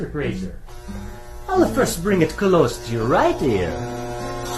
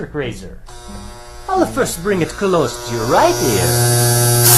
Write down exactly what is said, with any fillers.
razor. I'll first bring it close to your right ear.